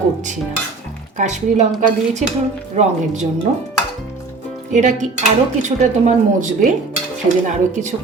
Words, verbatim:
করছি না। কাশ্মীরি লঙ্কা দিয়েছি একটু রঙের জন্য। এরা কি আরও কিছুটা তোমার মজবে, সেদিন আরও কিছু